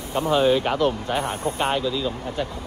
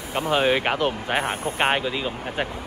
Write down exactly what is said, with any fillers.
咁佢搞到唔使行曲街嗰啲咁，即係